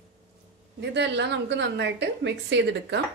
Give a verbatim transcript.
ഇതെല്ലാം നമുക്ക് നന്നായിട്ട് മിക്സ് ചെയ്തെടുക്കാം.